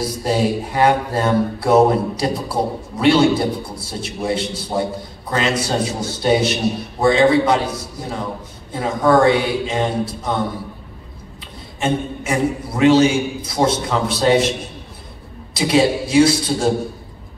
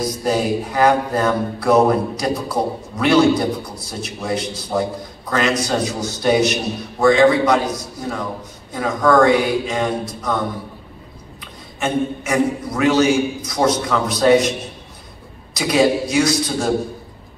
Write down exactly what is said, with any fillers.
is they have them go in difficult, really difficult situations like Grand Central Station, where everybody's, you know, in a hurry, and um, and and really force a conversation to get used to the